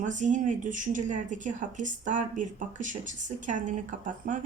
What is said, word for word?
Zihin ve düşüncelerdeki hapis, dar bir bakış açısı, kendini kapatma